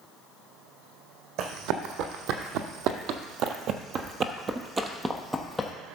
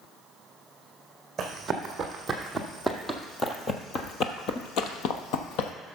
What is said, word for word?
(no speech)